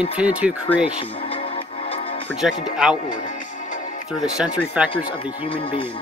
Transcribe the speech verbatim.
Infinitive creation, projected outward through the sensory factors of the human being.